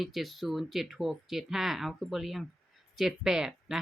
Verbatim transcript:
เจ็ดศูนย์ เจ็ดหก เจ็ดห้าเอาคือบ่เรียงเจ็ดแปดนะ